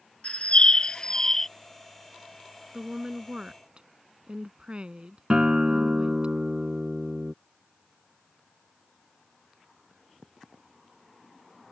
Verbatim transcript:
The woman worked and prayed and waited.